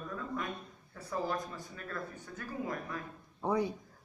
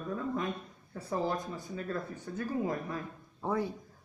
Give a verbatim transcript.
Dona Mãe, essa ótima cinegrafista. Diga um oi, mãe. Oi.